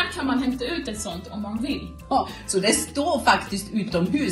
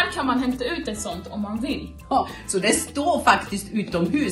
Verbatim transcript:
Här kan man hämta ut ett sånt om man vill. Ja, så det står faktiskt utomhus.